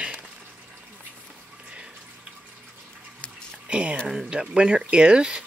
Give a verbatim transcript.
And winter is